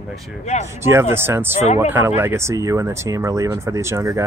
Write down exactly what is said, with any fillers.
next year. Yeah, do you have the sense for what kind of legacy you and the team are leaving for these younger guys?